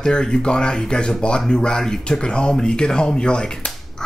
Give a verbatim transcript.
there, you've gone out, you guys have bought a new router, you took it home, and you get home, you're like,